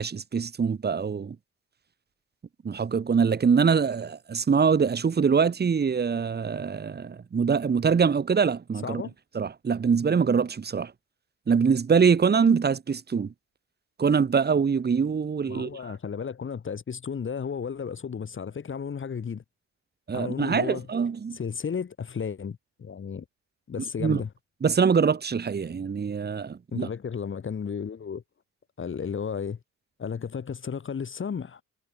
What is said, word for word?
سبيستون بقى ومحقق كونان، لكن انا اسمعه ده اشوفه دلوقتي آه، مد- مترجم او كده، لا ما صعبة. جربتش بصراحه. لا بالنسبه لي ما جربتش بصراحه. انا بالنسبه لي كونان بتاع سبيستون، كونان بقى ويوجيو ما وال... هو خلي بالك كنا بتاع سبيس تون ده هو ولا بقى صوته، بس على فكره عملوا منه حاجه جديده، آه، عملوا انا منه ان هو عارف اه. سلسله افلام يعني، بس م- جامده. بس انا ما جربتش الحقيقه يعني آه، انت لا. فاكر لما كان بيقولوا له ال- اللي هو ايه، قال لك فاك استراقا للسمع،